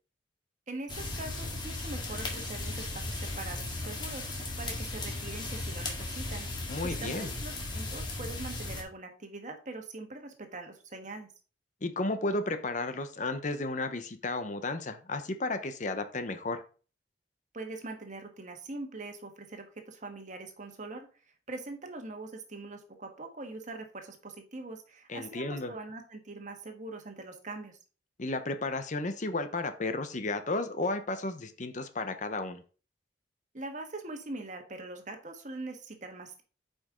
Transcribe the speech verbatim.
En esos casos sí es mejor ofrecer los espacios separados y seguros para que se retiren si así lo necesitan. Muy Usando bien. estos momentos puedes mantener alguna actividad, pero siempre respetando sus señales. ¿Y cómo puedo prepararlos antes de una visita o mudanza? Así para que se adapten mejor. Puedes mantener rutinas simples o ofrecer objetos familiares con su olor. Presenta los nuevos estímulos poco a poco y usa refuerzos positivos. Así ambos se Entiendo. van a sentir más seguros ante los cambios. ¿Y la preparación es igual para perros y gatos o hay pasos distintos para cada uno? La base es muy similar, pero los gatos suelen necesitar más tiempo.